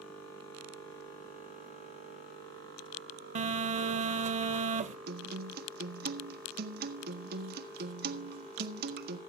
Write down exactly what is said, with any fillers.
(no speech)